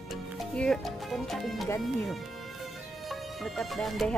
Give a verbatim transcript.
Here kung pakinggan nyo. Look at them, they